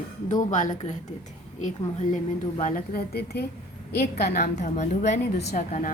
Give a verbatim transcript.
दो बालक रहते थे। एक मोहल्ले में दो बालक रहते थे। एक का नाम था मधुबनी, दूसरा का नाम